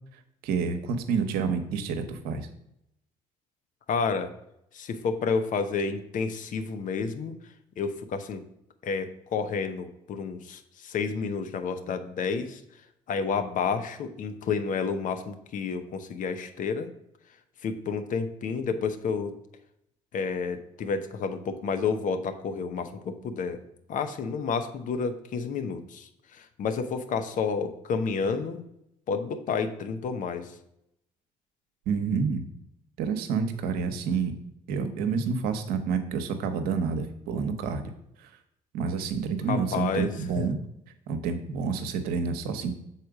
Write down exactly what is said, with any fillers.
Que quantos minutos geralmente de esteira tu faz? Cara, se for para eu fazer intensivo mesmo, eu fico assim, é, correndo por uns seis minutos na velocidade dez, aí eu abaixo, inclino ela o máximo que eu conseguir a esteira, fico por um tempinho, depois que eu é, tiver descansado um pouco mais, eu volto a correr o máximo que eu puder. Assim, no máximo dura quinze minutos. Mas se eu for ficar só caminhando, pode botar aí trinta ou mais. Uhum. Interessante, cara. E assim, eu, eu mesmo não faço tanto, mas porque eu sou caba danada, eu fico pulando cardio. Mas assim, trinta minutos é um tempo Rapaz. bom. É um tempo bom se você treina só assim.